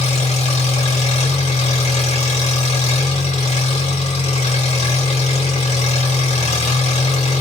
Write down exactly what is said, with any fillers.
(no speech)